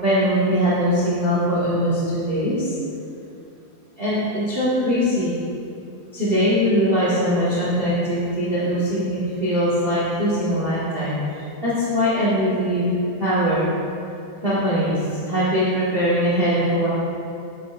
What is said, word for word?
when we had no signal for almost two days. And it felt crazy. Today, we rely so much on connectivity that losing it feels like losing a lifetime. That's why I believe power companies have been preparing ahead of what